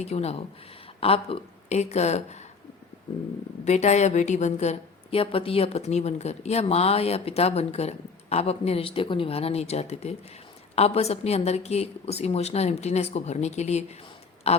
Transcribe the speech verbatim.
क्यों ना हो, आप एक बेटा या बेटी बनकर या पति या पत्नी बनकर या माँ या पिता बनकर आप अपने रिश्ते को निभाना नहीं चाहते थे। आप बस अपने अंदर की उस इमोशनल एम्प्टीनेस को भरने के लिए